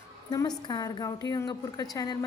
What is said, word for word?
नमस्कार, गावठी गंगापूर का चॅनल